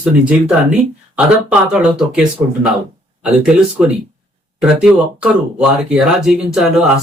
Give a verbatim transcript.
నీ జీవితాన్ని అధపాతాళంలో తొక్కేసుకుంటున్నావు. అది తెలుసుకొని ప్రతి ఒక్కరూ వారికి ఎలా జీవించాలో ఆ